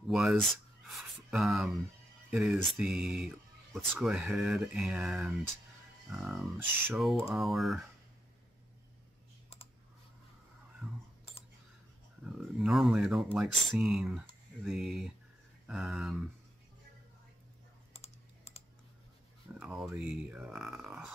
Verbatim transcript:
was, um, it is the, let's go ahead and um, show our, well, uh, normally I don't like seeing the, um, all the, uh,